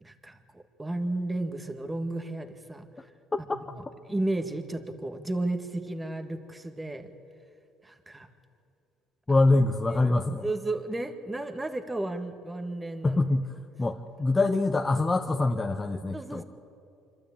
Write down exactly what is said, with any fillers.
なんかこう、ワンレングスのロングヘアでさ、あの、イメージちょっとこう、情熱的なルックスで、なんか、ワンレングスわかりますね。そうそうね、な、なぜかワン、ワンレンなの。もう、具体的に言うと浅野温子さんみたいな感じですね、きっと。そうそう